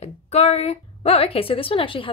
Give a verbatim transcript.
a go. Well, okay, so this one actually has